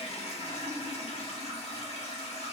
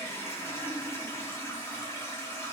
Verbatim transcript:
(no speech)